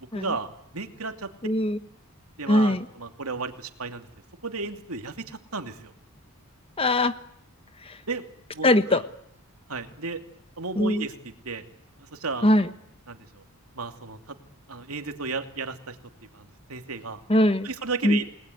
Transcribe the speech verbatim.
僕はい。が面食らっちゃって、うん。で、まあ、はい。ま、これは割と失敗なんですけど、そこで演説で痩せちゃったんですよ。ああ。で、ぴもうなんかたりと。はい、で、もうもういいでうん。すって言って、ま、そしたらあの、はい。なんでしょう、まあ、その、たあの、演説をややらせた人っていうか、あの、先生が、はい。ほんとにそれだけでうん。